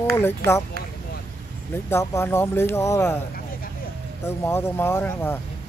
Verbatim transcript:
Ô, lịch đập lịch đập và nôm lên đó là từ mò từ mò đó mà